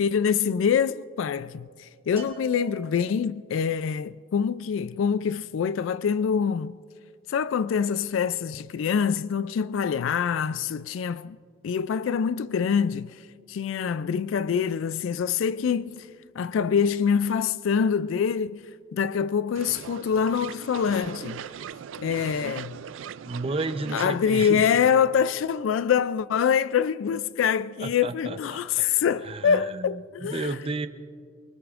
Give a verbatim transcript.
filho nesse mesmo parque. Eu não me lembro bem é, como que, como que foi, tava tendo um... Sabe quando tem essas festas de criança? Então tinha palhaço, tinha... E o parque era muito grande, tinha brincadeiras, assim. Só sei que acabei, acho que me afastando dele. Daqui a pouco eu escuto lá no alto-falante. É, Mãe de não sei quem. Adriel tá chamando a mãe para vir buscar aqui. Eu falei, nossa! Meu Deus.